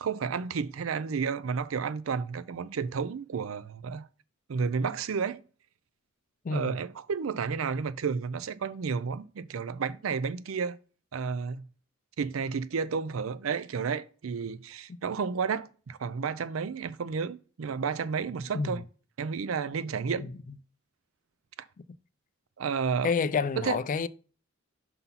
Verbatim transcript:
không phải ăn thịt hay là ăn gì đâu, mà nó, kiểu, ăn toàn các cái món truyền thống của, ờ, người miền Bắc xưa ấy. Ờ, Ừm. em không biết mô tả như nào nhưng mà thường là nó sẽ có nhiều món như kiểu là bánh này bánh kia, ờ, thịt này thịt kia, tôm phở, đấy, kiểu đấy. Thì nó cũng không quá đắt, khoảng ba trăm mấy, em không nhớ, nhưng mà ba trăm mấy một suất thôi, Ừm. em nghĩ là nên trải nghiệm. Ừm. Ờ, Cái cho anh ơ, thế hỏi cái